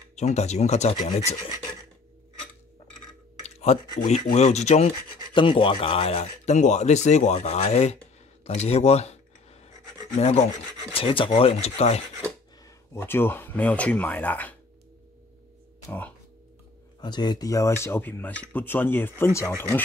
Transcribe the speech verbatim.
这种代志阮较早定咧做。啊，有有有一种转外牙的啦，转外咧洗外牙的，但是迄我免怎讲，车十块用一摆，我就没有去买啦。哦，啊，这些 D I Y 小品嘛是不专业分享的同学。